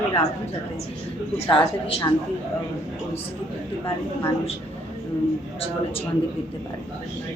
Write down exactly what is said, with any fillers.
রাখুন যাতে খুব তাড়াতাড়ি শান্তি পরিস্থিতি ফিরতে পারে, মানুষ জীবনের ছন্দে ফিরতে পারে।